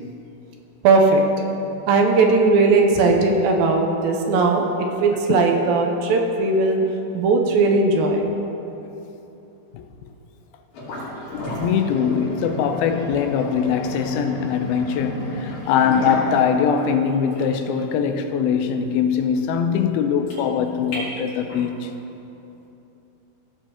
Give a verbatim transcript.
Perfect. I'm getting really excited about this now. It feels like a trip we will both really enjoy. Me too. It's a perfect blend of relaxation and adventure. And that the idea of ending with the historical exploration gives me something to look forward to after the beach.